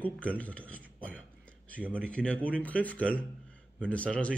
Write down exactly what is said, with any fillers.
guckt, gell, sagt er, oh ja, Sie haben ja die Kinder gut im Griff, gell. Wenn der Sascha sich